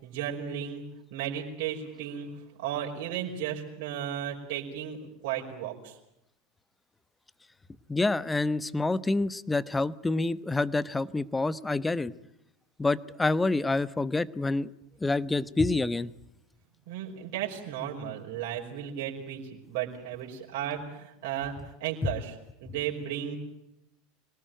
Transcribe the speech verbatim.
journaling, meditating, or even just uh, taking quiet walks. Yeah, and small things that help to me help that help me pause. I get it, but I worry I will forget when life gets busy again. Mm, that's normal. Life will get busy, but habits are uh, anchors. They bring